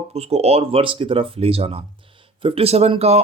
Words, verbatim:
उसको और वर्स की तरफ ले जाना। सत्तावन का